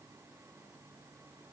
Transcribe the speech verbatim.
(no speech)